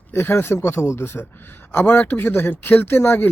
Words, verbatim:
এখানে সেম কথা বলতেছে। আবার একটা বিষয় দেখেন, খেলতে না গেলে